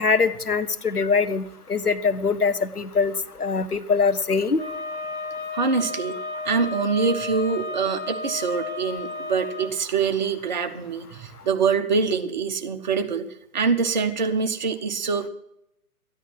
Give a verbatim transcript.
had a chance to divide it. Is it a good as a people's uh, people are saying? Honestly, I'm only a few uh, episode in, but it's really grabbed me. The world building is incredible, and the central mystery is so